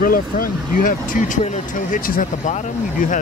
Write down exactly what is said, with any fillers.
Grill up front, you have two trailer tow hitches at the bottom. You do have